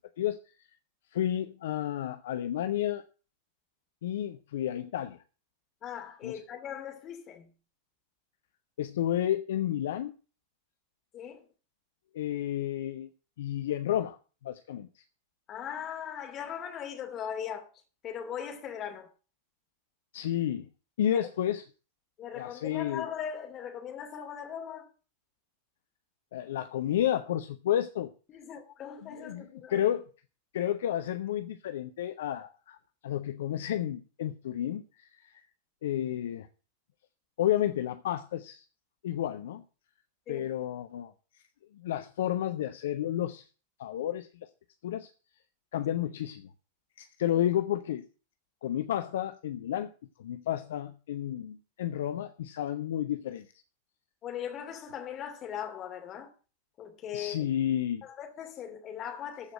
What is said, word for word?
administrativas. Fui a Alemania y fui a Italia. Ah, ¿Italia dónde estuviste? Estuve en Milán. ¿Sí? Eh, y en Roma, básicamente. Ah, yo a Roma no he ido todavía, pero voy este verano. Sí, y después... ¿Me recomiendas, hace... algo, de, ¿me recomiendas algo de Roma? La comida, por supuesto. Sí, seguro. Eso es seguro. Creo, creo que va a ser muy diferente a, a lo que comes en, en Turín. Eh, obviamente la pasta es igual, ¿no? Sí. Pero las formas de hacerlo, los sabores y las texturas cambian muchísimo. Te lo digo porque comí pasta en Milán y comí pasta en, en Roma y saben muy diferentes. Bueno, yo creo que eso también lo hace el agua, ¿verdad? Porque sí. Muchas veces el, el agua te